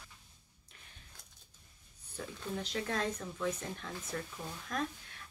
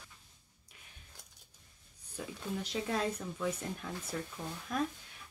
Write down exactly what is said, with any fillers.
So, ito na siya guys, ang voice enhancer ko, ha?